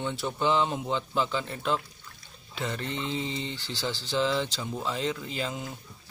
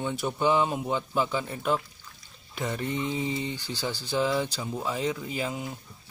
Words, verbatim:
Mencoba membuat pakan entok dari sisa-sisa jambu air yang